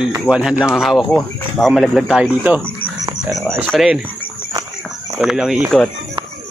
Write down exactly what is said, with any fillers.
One hand lang ang hawak ko. Baka malaglag tayo dito. Pero ayos pa rin. Tuloy lang iikot.